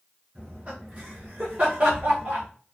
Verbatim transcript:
(no speech)